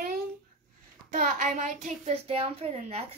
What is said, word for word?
that I might take this down for the next